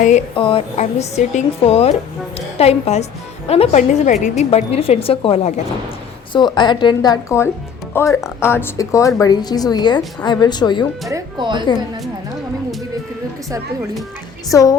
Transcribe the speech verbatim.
और I am sitting for time pass. और मैं पढ़ने से बैठी थी बट मेरे फ्रेंड्स का कॉल आ गया था, सो आई अटेंड दैट कॉल। और आज एक और बड़ी चीज़ हुई है, आई विल शो यू। अरे कॉल करना था ना, हमें मूवी देख रहे थे, सर पे थोड़ी। सो